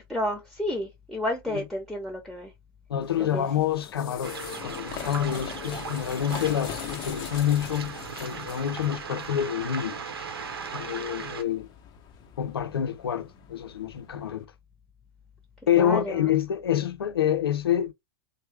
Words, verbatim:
Pero sí, igual te, te entiendo lo que, Nosotros lo los que es. llamamos camarotes. Camarotes que generalmente las utilizan mucho, se utilizan mucho en los cuartos de los niños. Cuando eh, comparten el cuarto, les hacemos un camarote. Qué Pero en raro. este, esos, eh, ese